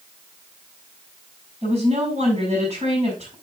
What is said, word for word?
It was no wonder that a train of